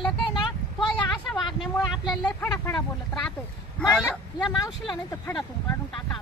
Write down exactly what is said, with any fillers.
काय ना तो या अशा वागण्यामुळे आपल्याला लय फडाफडा बोलत राहतोय. मला या मावशीला नाही तर फडातून काढून टाका.